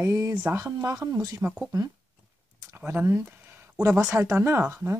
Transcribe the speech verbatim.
Sachen machen, muss ich mal gucken. Aber dann, oder was halt danach, ne?